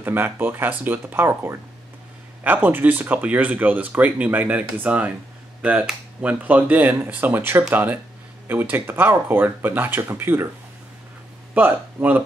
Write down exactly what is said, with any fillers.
The MacBook has to do with the power cord. Apple introduced a couple years ago this great new magnetic design that when plugged in, if someone tripped on it, it would take the power cord but not your computer. But one of the